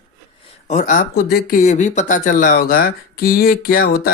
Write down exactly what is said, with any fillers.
और आपको देख के ये भी पता चल रहा होगा कि ये क्या होता